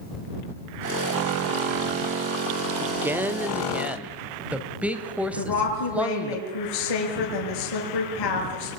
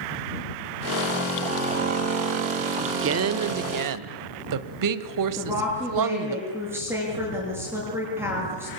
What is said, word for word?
Again and again, the big horses flung them. It proved safer than the slippery paths